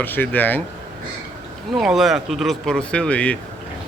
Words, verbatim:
Перший день. Ну, але тут розпоросили і